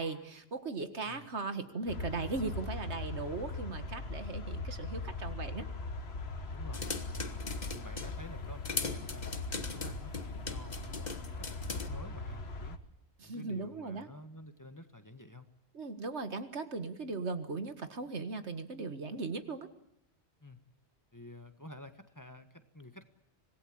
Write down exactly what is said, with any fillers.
Một cái dĩa cá kho thì cũng thiệt là đầy, cái gì cũng phải là đầy đủ khi mời khách để thể hiện cái sự hiếu khách trọn vẹn á. Đúng rồi đó. Nó, nó trở nên rất là giản dị không? Ừ, đúng rồi, gắn kết từ những cái điều gần gũi nhất và thấu hiểu nhau từ những cái điều giản dị nhất luôn á. Ừ. Thì uh, có thể là khách hàng, khách người khách